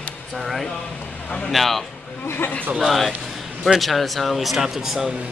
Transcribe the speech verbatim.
Is that right? No. It's a lie. We're in Chinatown. We stopped at some